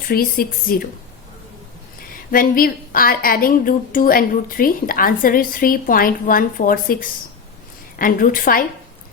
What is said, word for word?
three six zero. When we are adding root two and root three, the answer is three point one four six. And root five,